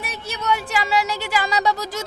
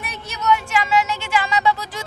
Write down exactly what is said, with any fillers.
কি বলছে আমরা নাকি জামা বাবু